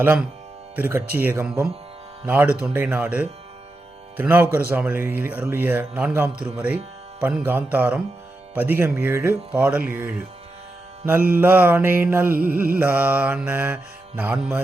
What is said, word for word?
தலம் திருக்கட்சி ஏகம்பம், நாடு தொண்டை நாடு. திருநாவுக்கரசுவாமி அருளிய நான்காம் திருமுறை, பண் காந்தாரம், பதிகம் ஏழு, பாடல் ஏழு. நல்லானே நல்லான நான்ம